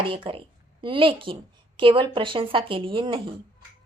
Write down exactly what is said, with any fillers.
कार्य करें, लेकिन केवल प्रशंसा के लिए नहीं।